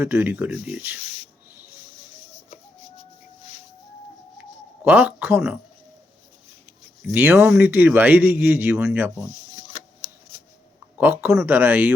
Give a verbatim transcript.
তৈরি করে দিয়েছে। কখনো নিয়ম নীতির বাইরে গিয়ে জীবনযাপন কখনো তারা এই